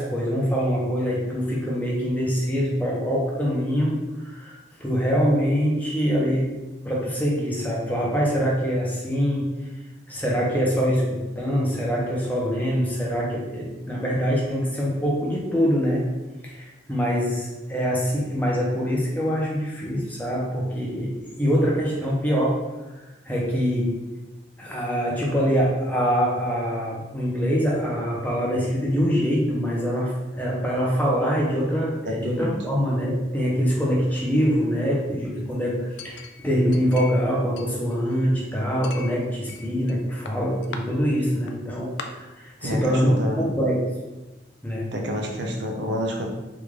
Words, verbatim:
coisas, um fala uma coisa e tu fica meio que indeciso para qual caminho tu realmente ali para tu seguir, sabe? Tu, rapaz, será que é assim? Será que é só escutando? Será que é só lendo? Será que é... na verdade tem que ser um pouco de tudo, né? Mas é assim, mas é por isso que eu acho difícil, sabe? Porque e outra questão pior é que a, tipo ali a, a, a, no inglês a, a palavra é escrita de um jeito, mas ela é, para ela falar é de outra é de outra forma, né? Tem aqueles conectivos, né? Quando é, termina em vogal, com a consoante e tal, connect speed, né? Que fala, tem tudo isso, né? Então se torna muito complexo, né? Tem aquelas questões, uma das